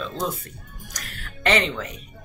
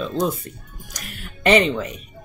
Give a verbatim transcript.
But we'll see. Anyway,